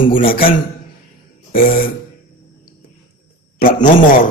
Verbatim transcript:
menggunakan eh, plat nomor